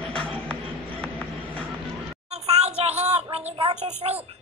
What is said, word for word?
Inside your head when you go to sleep.